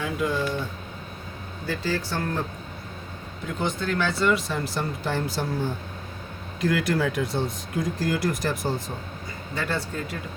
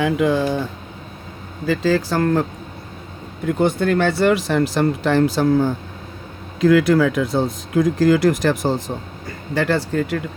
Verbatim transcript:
and uh, they take some precautionary measures and sometimes some uh, curative matters also, curative steps also, that has created